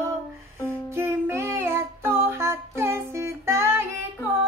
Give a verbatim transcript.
君へと果てしない